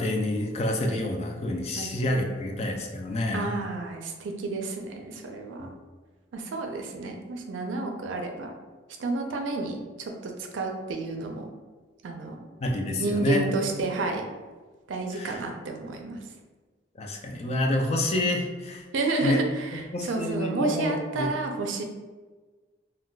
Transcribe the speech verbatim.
に暮らせるような風にはい。仕上げてあげたいですけどね。ああ、素敵ですね、それは。まあ、そうですね。もしななおくあれば、人のためにちょっと使うっていうのも、あの、ありですよ人間とね。して、はい、大事かなって思います。確かに。うわー、でも欲しい。めっちゃ欲しそうそう、い。もしあっもう、たら欲しい。